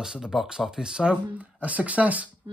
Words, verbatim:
at the box office. So mm-hmm. a success.